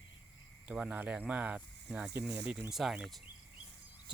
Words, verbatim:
แต่ว่าหน้าแรงมากหญ้ากินเนี่ยดินทรายเนี่ย